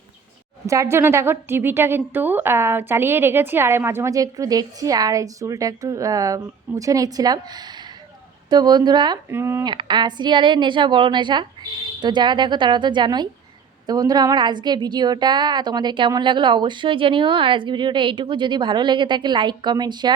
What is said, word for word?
যার জন্য দেখো টিভিটা কিন্তু চালিয়ে রেখেছি আর মাঝে মাঝে একটু দেখছি আর এই চুলটা একটু মুছে নিচ্ছিলাম। তো বন্ধুরা সিরিয়ালের নেশা বড় নেশা, তো যারা দেখো তারা তো জানোই। তো বন্ধুরা আমার আজকে ভিডিওটা তোমাদের কেমন লাগলো অবশ্যই জানিও। আর আজকে ভিডিওটা এইটুকু, যদি ভালো লেগে থাকে লাইক কমেন্ট শেয়ার